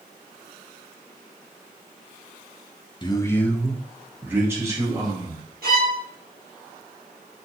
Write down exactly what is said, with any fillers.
Do you, rich as you are,